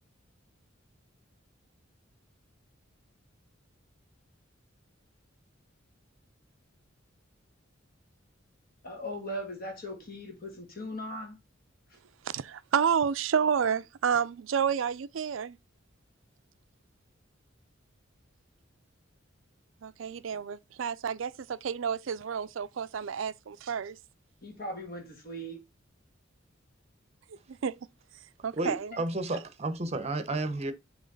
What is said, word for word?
Uh, oh, love, is that your key to put some tune on? Oh, sure. Um, Joey, are you here? Okay, he didn't reply, so I guess it's okay. You know, it's his room, so of course I'm gonna ask him first. He probably went to sleep. Wait, Okay. I'm so sorry. I'm so sorry. I, I am here.